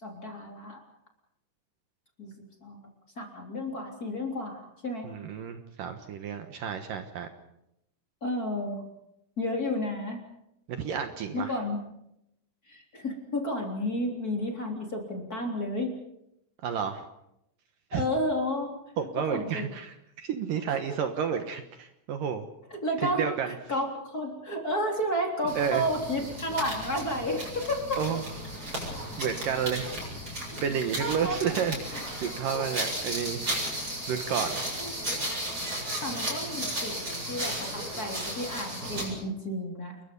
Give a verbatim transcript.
สัปดาห์ละสี่สิบสองสามเรื่องกว่าสี่เรื่องกว่าใช่ไหมอืมสามสี่เรื่องใช่ใช่ใช่เออเยอะอยู่นะแล้วพี่อ่านจริงปะเมื่อก่อนเมื่อก่อนนี้มีนิทานอีสปเป็นตั้งเลยอ๋อเหรอเออผมก็เมื่อก่อนคือ เหมือนกันนิทานอีสปก็เหมือนกันโอ้โหแล้วก็ทิศเดียวกันก๊อปคนเออใช่ไหมก๊อปเข้อออคิดข้างหลังมาใส่ โอ้เหมือนกันเลยเป็นอย่างนี้ทุกรุ่นเลยสืบทอดมาจากไอ้นี่รุ่นก่อนแต่มันก็มีจุดที่แบบประทับใจที่อ่านเองจริงๆนะ